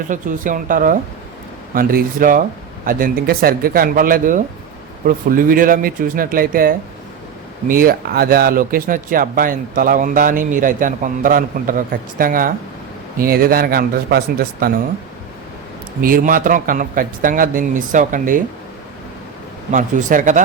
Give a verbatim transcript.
చూసి ఉంటారు మన రీల్స్లో, అది ఎంత ఇంకా సరిగ్గా కనపడలేదు. ఇప్పుడు ఫుల్ వీడియోలో మీరు చూసినట్లయితే మీ అది ఆ లొకేషన్ వచ్చి అబ్బా ఇంతలా ఉందా అని మీరు అయితే అనుకు అందరూ అనుకుంటారు. ఖచ్చితంగా నేనైతే దానికి హండ్రెడ్ పర్సెంట్ ఇస్తాను. మీరు మాత్రం కన ఖచ్చితంగా దీన్ని మిస్ అవ్వకండి. మనం చూశారు కదా.